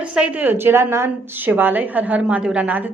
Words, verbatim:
सहित जिल्लाના શિવાલય હર હર મહાદેવના નાદ